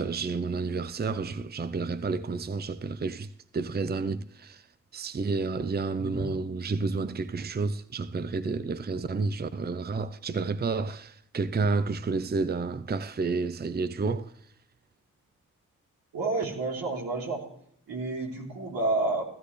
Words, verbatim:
J'ai mon anniversaire, je j'appellerai pas les connaissances, j'appellerai juste des vrais amis. Si euh, il y a un moment où j'ai besoin de quelque chose, j'appellerai des- les vrais amis. Genre, euh, ra- j'appellerai pas quelqu'un que je connaissais d'un café, ça y est, tu vois. Ouais, ouais, je vois le genre, je vois le genre. Et du coup, bah,